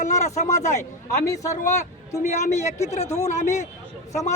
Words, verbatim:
चालणारा समाज आहे. आम्ही सर्व तुम्ही आम्ही एकत्रित होऊन आम्ही समाज